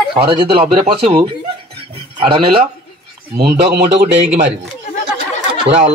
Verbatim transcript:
थरे जदि लबी पशबू आड़ा नेल मुंड मुंड को डेईकी मारू पूरा